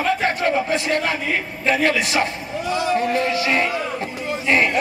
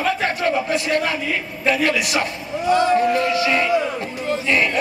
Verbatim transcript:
Daniel est ça.